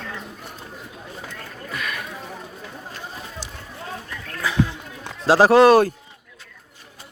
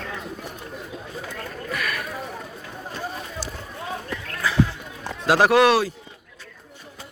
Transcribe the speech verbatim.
দাদা কই?